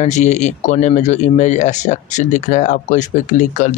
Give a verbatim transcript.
friends ये कोने में जो इमेज एसेट्स दिख रहा है आपको इस पर क्लिक कर